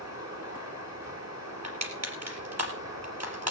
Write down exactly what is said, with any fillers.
(no speech)